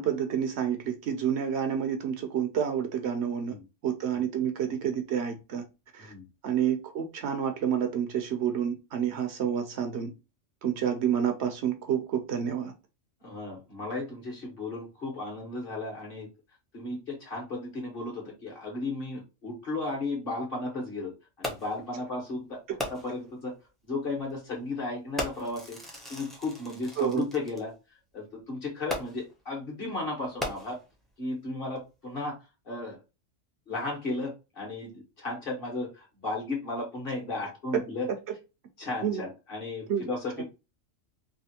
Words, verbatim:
पद्धतीने सांगितलीत, की जुन्या गाण्यामध्ये तुमचं कोणतं आवडतं गाणं होणं होतं आणि तुम्ही कधी-कधी ते ऐकता हं. आणि खूप छान वाटलं मला तुमच्याशी बोलून आणि हा संवाद साधून. तुमच्या अगदी मनापासून खूप खूप धन्यवाद. अ, मलाही तुमच्याशी बोलून खूप आनंद झाला आणि तुम्ही इतक्या छान पद्धतीने बोलत होता, की अगदी मी उठलो आणि बालपणातच गेलो आणि बालपणापासून तर आत्तापर्यंतचा जो काही माझा संगीत ऐकण्याचा प्रवास आहे, तुम्ही खूप म्हणजे हो, हो. समृद्ध केला. अ, तर तुमचे खरंच म्हणजे अगदी मनापासून आभार, की तुम्ही मला पुन्हा अ, लहान केलं आणि छान-छान माझं बालगीत मला पुन्हा एकदा आठवून दिलं. छान, छान आणि फिलॉसॉफी खूप छान.